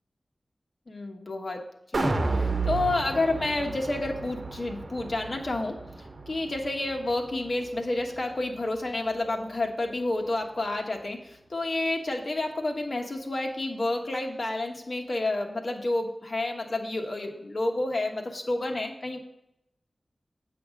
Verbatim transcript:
हुँ, बहुत जी। तो अगर मैं जैसे अगर पूछ पू जानना चाहूँ कि जैसे ये वर्क ईमेल्स, मैसेजेस का कोई भरोसा नहीं मतलब आप घर पर भी हो तो आपको आ जाते हैं। तो ये चलते हुए आपको कभी महसूस हुआ है कि वर्क लाइफ बैलेंस में क अ, मतलब जो है मतलब यो अ, लोगो है मतलब स्लोगन है कहीं